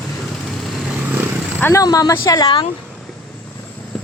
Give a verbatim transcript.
Ano, mama siya lang?